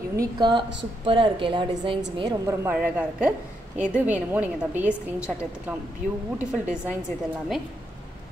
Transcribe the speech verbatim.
யூனிக்காக சூப்பராக இருக்குது. எல்லா டிசைன்ஸுமே ரொம்ப ரொம்ப அழகாக இருக்குது. எது வேணுமோ நீங்கள் அதை அப்படியே ஸ்க்ரீன்ஷாட் எடுத்துக்கலாம். பியூட்டிஃபுல் டிசைன்ஸ் இது எல்லாமே.